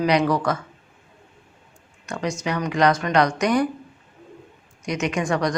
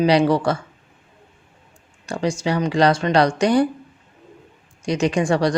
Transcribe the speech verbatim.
Mango का। तो अब इसमें हम गिलास में डालते हैं। ये देखें ज़बरदस्त